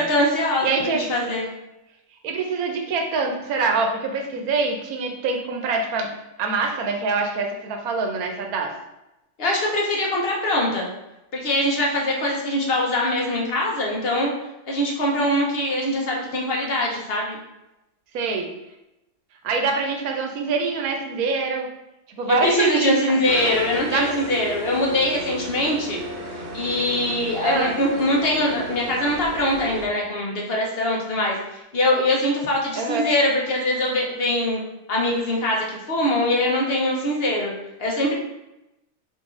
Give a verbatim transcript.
alta. E aí, que fazer? E precisa de que tanto? Será? Ó, porque eu pesquisei, tinha, tem que comprar, tipo, a massa, né? Que eu acho que é essa que você tá falando, né? Essa das. Eu acho que eu preferia comprar pronta. Porque a gente vai fazer coisas que a gente vai usar mesmo em casa, então a gente compra uma que a gente já sabe que tem qualidade, sabe? Sei. Aí dá pra gente fazer um cinzeirinho, né? Cinzeiro. Tipo, vai. Eu preciso de um cinzeiro, eu não tenho cinzeiro. Eu mudei recentemente e eu não, não tenho. Minha casa não tá pronta ainda, né? Com decoração e tudo mais. E eu, eu sinto falta de cinzeiro, porque às vezes eu tenho amigos em casa que fumam e eu não tenho um cinzeiro. Eu sempre